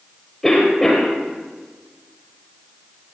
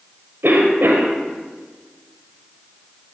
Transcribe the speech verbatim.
(no speech)